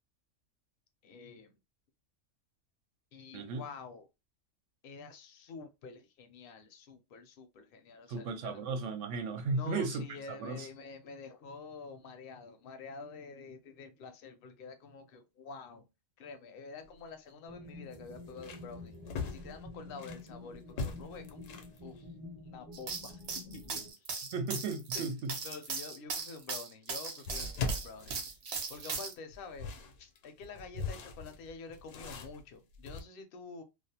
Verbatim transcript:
Eh, y Ujú. wow, era súper genial, súper, súper genial. O sea, Súper sabroso, me imagino. no, sí, Súper eh, me, sabroso. me, me dejó mareado, mareado de, de- de- del placer, porque era como que, wow, créeme, era como la segunda vez en mi vida que había probado un brownie. Ni siquiera me acordaba del sabor y cuando lo probé, como que, uff, una bomba. No, sí, yo, yo prefiero un brownie, yo prefiero un brownie. Porque aparte, ¿sabes? Es que la galleta de chocolate ya yo le he comido mucho. Yo no sé si tú